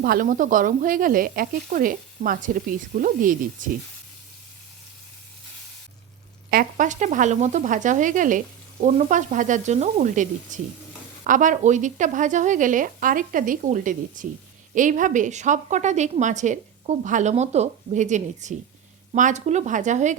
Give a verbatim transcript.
ভালো মতো গরম হয়ে গেলে এক এক করে মাছের পিসগুলো দিয়ে দিচ্ছি। এক পাশটা ভালো মতো ভাজা হয়ে গেলে অন্য পাশ ভাজার জন্য উল্টে দিচ্ছি। আবার ওই দিকটা ভাজা হয়ে গেলে আরেকটা দিক উল্টে দিচ্ছি। এইভাবে সব কটা দিক মাছের খুব ভালো মতো ভেজে নিচ্ছি। মাছগুলো ভাজা হয়ে